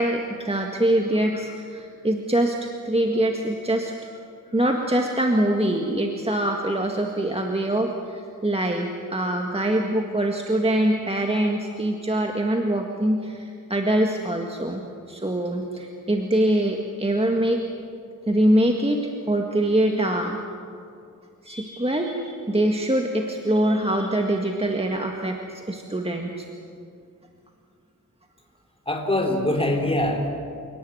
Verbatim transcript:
The Three Idiots is just Three Idiots is just not just a movie. It's a philosophy, a way of life, a guidebook for student, parents, teacher, even working adults also. So if they ever make remake it or create a sequel, they should explore how the digital era affects students. Of course, good idea.